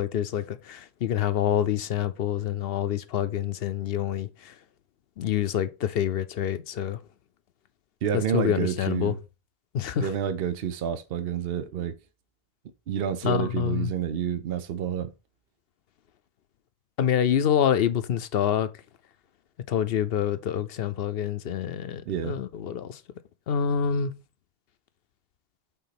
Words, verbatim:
Like there's like a, you can have all these samples and all these plugins, and you only use like the favorites, right? So do you have that's any, totally like, understandable. Do you have any like go-to sauce plugins that like you don't see other people um, using that you mess with a lot? I mean, I use a lot of Ableton stock. I told you about the Oak Sound plugins, and yeah. uh, what else do I? Um.